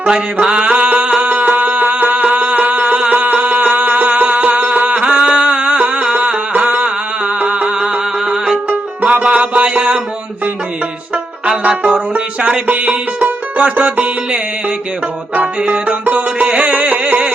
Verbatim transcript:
আরে ভাই মা বাবা এমন জিনিস আল্লাহ করুণী সার্ভিস কষ্ট দিলে কেহ তাদের অন্তরে